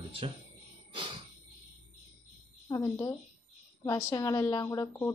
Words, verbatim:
അതിൻ്റെ വശങ്ങളെല്ലാം കൂടെ കൂട്ടി